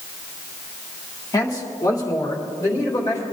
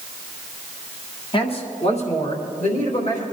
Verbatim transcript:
Hence, once more, the need of a metric